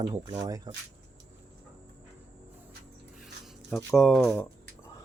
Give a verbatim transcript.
พันหกร้อยครับแล้วก็